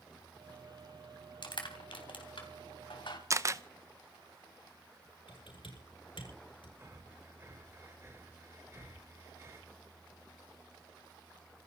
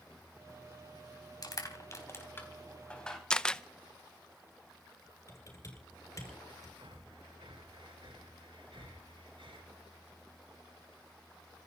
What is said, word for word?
(no speech)